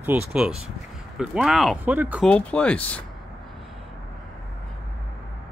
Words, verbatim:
Pool's closed. But wow, what a cool place.